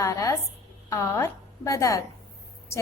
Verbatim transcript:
सारस और बदक।